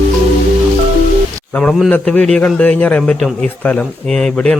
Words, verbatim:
നമ്മുടെ മുന്നത്തെ വീഡിയോ കണ്ടു കഴിഞ്ഞാൽ അറിയാൻ പറ്റും ഈ സ്ഥലം ഇവിടെയാണ്